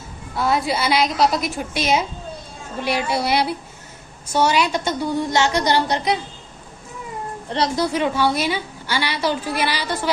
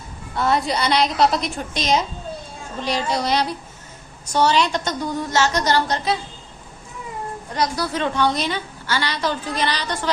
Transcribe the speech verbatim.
आज अनाया के पापा की छुट्टी है, वो लेटे हुए हैं, अभी सो रहे हैं। तब तक दूध दूध ला कर गर्म करके रख दो, फिर उठाऊंगी ना। अनाया तो उठ चुकी है, अनाया तो सुबह